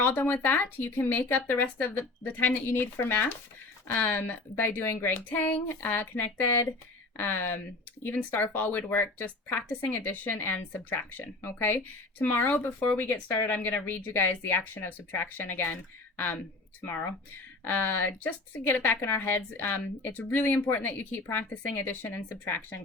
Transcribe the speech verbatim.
all done with that, you can make up the rest of the, the time that you need for math um, by doing Greg Tang, uh, ConnectEd, um, even Starfall would work, just practicing addition and subtraction, okay? Tomorrow, before we get started, I'm going to read you guys the action of subtraction again um, tomorrow. Uh, just to get it back in our heads. Um, it's really important that you keep practicing addition and subtraction.